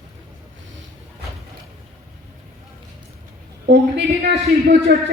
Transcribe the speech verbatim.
Agnibina শিল্পচর্চা